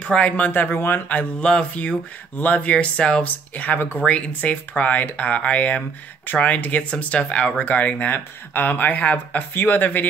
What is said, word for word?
Pride Month, everyone. I love you. Love yourselves. Have a great and safe Pride. Uh, I am trying to get some stuff out regarding that. Um, I have a few other videos